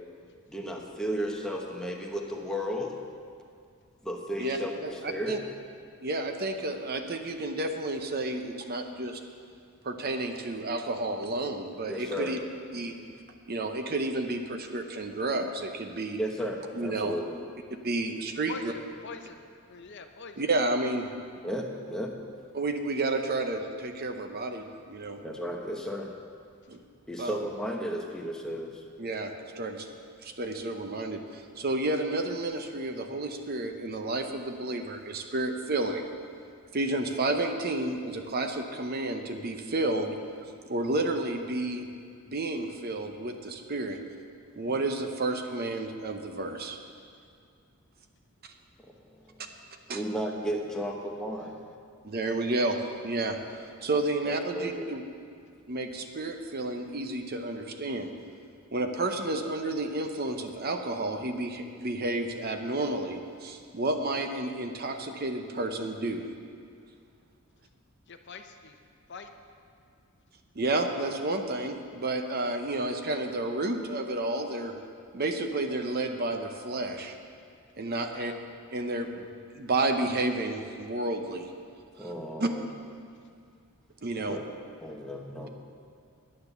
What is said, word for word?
Do not fill yourself maybe with the world, but fill yeah, yourself with the Spirit. I think, yeah, I think uh, I think you can definitely say it's not just pertaining to alcohol alone, but yes, it sir. could even be, you know, it could even be prescription drugs. It could be, yes, sir. you Absolutely. know, it could be street drugs. Yeah, I mean, yeah, yeah. We we gotta try to take care of our body, you know. That's right, yes, sir. Be um, sober-minded, as Peter says. Yeah, it's trying to stay sober-minded. So yet another ministry of the Holy Spirit in the life of the believer is spirit-filling. Ephesians five eighteen is a classic command to be filled, or literally be being filled with the Spirit. What is the first command of the verse? Do not get drunk with wine. There we go. Yeah. So the analogy makes spirit-filling easy to understand. When a person is under the influence of alcohol, he be behaves abnormally. What might an intoxicated person do? Get feisty, fight. Yeah, that's one thing. But, uh, you know, it's kind of the root of it all. They're basically they're led by the flesh and not and, and they're by behaving worldly. Oh. You know.